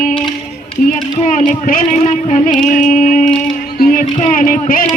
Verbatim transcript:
ये कोले कोले न कोले ये कोले कोले